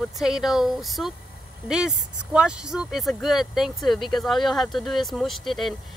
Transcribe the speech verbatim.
Potato soup. This squash soup is a good thing too, because all you'll have to do is mush it and